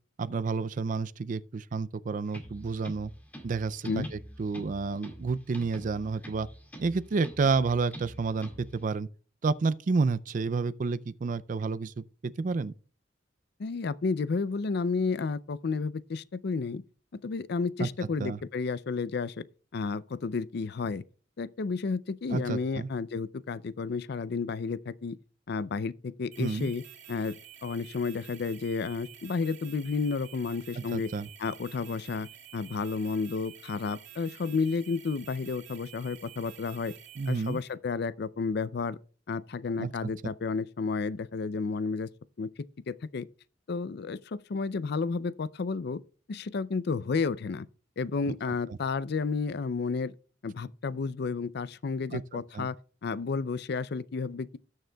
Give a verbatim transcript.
আপনার ভালোবাসার মানুষটিকে একটু শান্ত করানো, একটু বোঝানো, দেখা যাচ্ছে হুম। তাকে একটু আ ঘুরতে নিয়ে যান হয়তোবা। এক্ষেত্রে একটা ভালো একটা সমাধান পেতে পারেন। তো আপনার কি মনে হচ্ছে এভাবে করলে কি কোন একটা ভালো কিছু পেতে পারেন? এই আপনি যেভাবে বললেন আমি আ কখনো এভাবে চেষ্টা করি নাই। আ তবে আমি চেষ্টা আচ্ছা, করে আচ্ছা। দেখতে পারি আসলে যে আসে আ কতদূর কি হয়। তো একটা বিষয় হচ্ছে কি আচ্ছা, আমি আচ্ছা। আ যেহেতু কাজে কর্মে সারাদিন বাহিরে থাকি, আ বাহির থেকে হুম। এসে আ অনেক সময় দেখা যায় যে আ বাহিরে তো বিভিন্ন রকম মানুষের আচ্ছা, সঙ্গে আচ্ছা। আ ওঠা-বসা, আ ভালো-মন্দ, খারাপ আ সব মিলিয়ে কিন্তু বাহিরে ওঠা-বসা হয়, কথাবার্তা হয়। আর হুম। সবার সাথে আর একরকম ব্যবহার আ থাকে না। আচ্ছা, কাজের আচ্ছা। চাপে অনেক সময় দেখা যায় যে মন মেজাজ সবসময় খিটখিটে থাকে। তো এ সবসময় যে ভালোভাবে কথা বলব, সেটাও কিন্তু হয়ে ওঠে না। এবং আচ্ছা, আ আচ্ছা। তার যে আমি আ মনের ভাবটা বুঝবো এবং তার সঙ্গে যে আচ্ছা, আচ্ছা। কথা আ বলব, সে আসলে কিভাবে কি